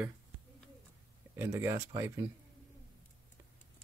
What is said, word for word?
and the gas piping.